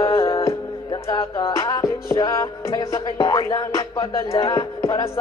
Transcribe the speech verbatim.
Nakakaakit siya, kaya sa kanya lang nagpadala para sa